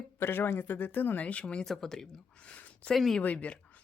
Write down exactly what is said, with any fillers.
переживання за дитину, навіщо мені це потрібно. Це мій вибір.